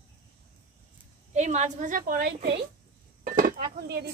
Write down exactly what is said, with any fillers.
এই মাছ ভাজা কড়াইতেই এখন দিয়ে